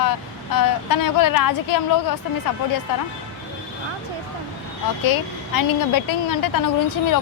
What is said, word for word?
తన యొక్క రాజకీయంలోకి వస్తే మీరు సపోర్ట్ చేస్తారా? చేస్తాను. ఓకే. అండ్ ఇంకా బెట్టింగ్ అంటే తన గురించి మీరు